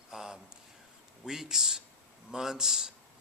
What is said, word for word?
um, weeks, months,